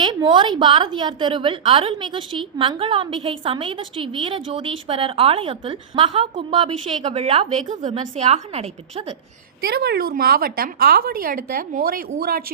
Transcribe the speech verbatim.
மோரை பாரதியார் தெருவில் அருள்மிகு ஸ்ரீ மங்களாம்பிகை சமேத ஸ்ரீ வீர ஜோதீஸ்வரர் ஆலயத்தில் மகா கும்பாபிஷேக விழா வெகு விமர்சையாக நடைபெற்றது. திருவள்ளூர் மாவட்டம் ஆவடி அடுத்த மோரை ஊராட்சி